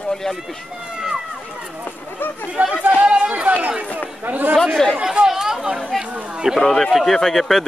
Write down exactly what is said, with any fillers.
Όλοι οι άλλοι πίσω. Η προοδευτική έφαγε πέντε.